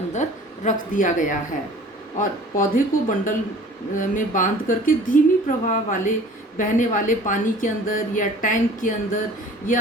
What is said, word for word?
अंदर रख दिया गया है और पौधे को बंडल में बांध करके धीमी प्रवाह वाले बहने वाले पानी के अंदर या टैंक के अंदर या